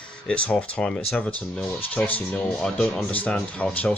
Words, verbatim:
It's half time, it's Everton nil, it's Chelsea nil. I don't understand how Chelsea